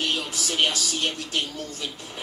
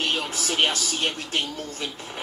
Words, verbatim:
New York City, I see everything moving.